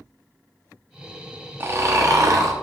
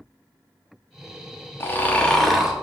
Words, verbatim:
(no speech)